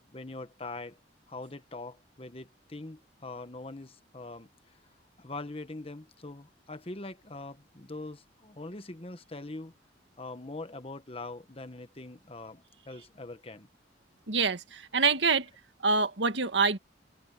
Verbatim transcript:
when you're tired, how they talk, when they think uh, no one is um, evaluating them. So I feel like uh, those only signals tell you uh, more about love than anything uh, else ever can. Yes, and I get uh, what you I